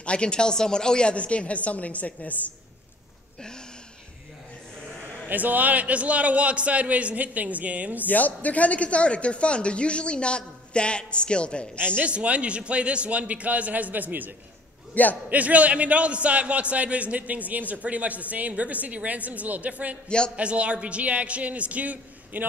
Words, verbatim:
I can tell someone, oh yeah, this game has summoning sickness. There's a lot of, there's a lot of walk sideways and hit things games. Yep, they're kind of cathartic. They're fun. They're usually not that skill-based. And this one, you should play this one because it has the best music. Yeah. It's really, I mean, all the side, walk sideways and hit things games are pretty much the same. River City Ransom's a little different. Yep. Has a little R P G action. It's cute. You know.